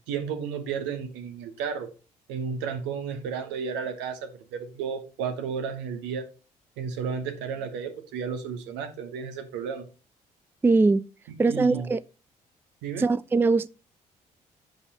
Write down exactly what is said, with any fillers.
tiempo que uno pierde en, en el carro, en un trancón esperando llegar a la casa, perder dos, cuatro horas en el día en solamente estar en la calle, pues tú ya lo solucionaste, no tienes ese problema. Sí, pero sabes Y que, sabes dime, que me gusta.